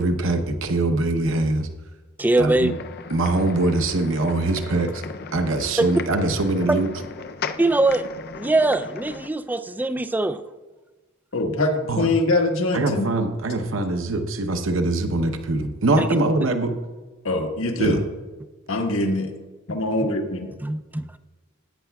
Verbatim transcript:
Three pack that Kel Bailey has. Kel Bailey? My homeboy that sent me all his packs. I got so many, I got so many links. You know what? Yeah, nigga, you supposed to send me some. Oh, Packer Queen got a joint. I gotta find, I gotta find the zip. See if I still got the zip on that computer. No, I'm on the MacBook. Oh, you do. I'm getting it. Come on with me.